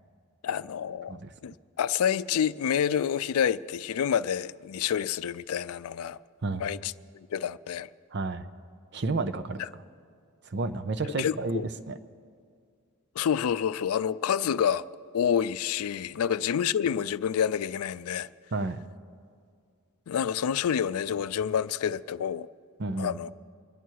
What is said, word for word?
あの、そうですか。朝一メールを開いて昼までに処理するみたいなのがはい。毎日続いてたんで、はい。昼までかかるんですか？すごいな。めちゃくちゃいっぱいで結構、すね。そうそうそうそう、あの、数が多いし、なんか事務処理も自分でやんなきゃいけないんで、はい。なんかその処理をね、こう順番つけてってこう、あの、うん